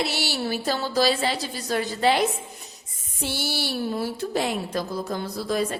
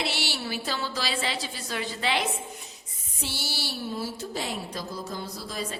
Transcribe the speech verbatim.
Então, o dois é divisor de dez? Sim, muito bem. Então, colocamos o dois aqui.